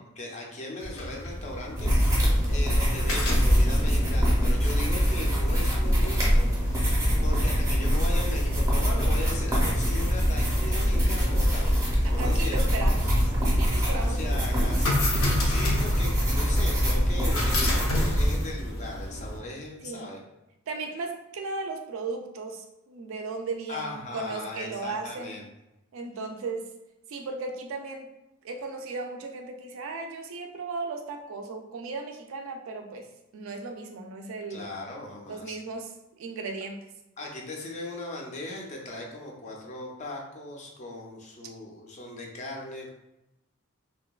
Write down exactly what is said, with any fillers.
Porque aquí en Venezuela hay restaurantes eh, donde venden comida mexicana, pero yo digo que no es algo muy caro, porque hasta que yo no vaya a México, papá, me voy a decir la cocina está aquí en México. Aquí lo esperamos. Gracias, gracias. Sí, porque, no sé, creo que el sabor es del lugar, el sabor es, sí. ¿Sabes? También más que nada los productos, de dónde vienen, Ajá, con los que lo hacen. Entonces, sí, porque aquí también he conocido a mucha gente que dice, ay, yo sí he probado los tacos o comida mexicana, pero pues no es lo mismo, no es el, Claro, los jamás. mismos ingredientes. Aquí te sirven una bandeja y te trae como cuatro tacos con su, son de carne,